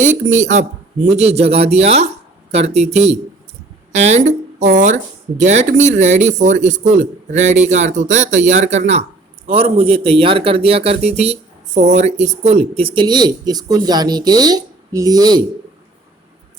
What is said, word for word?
वेक me up, मुझे जगा दिया करती थी। एंड और get me ready for school, ready का अर्थ होता है तैयार करना, और मुझे तैयार कर दिया करती थी फॉर स्कूल, किसके लिए, स्कूल जाने के लिए।